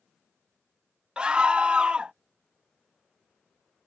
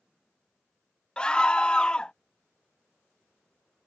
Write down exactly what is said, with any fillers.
(no speech)